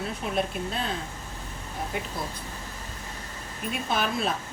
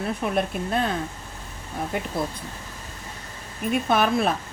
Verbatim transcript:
Shoulder కింద పెట్టుకోవచ్చు. ఇది ఫార్ములా,